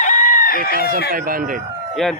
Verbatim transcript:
three thousand five hundred. Yan.